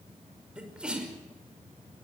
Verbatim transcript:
(no speech)